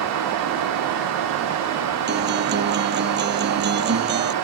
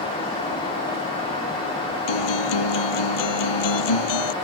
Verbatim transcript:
(no speech)